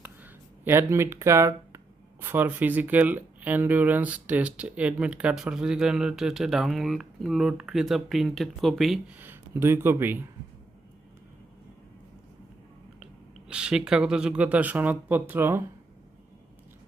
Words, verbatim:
admit card for physical endurance test admit card for physical endurance টেস্টে ডাউনলোডকৃত printed copy দুই copy, শিক্ষাগত যোগ্যতা সনদপত্র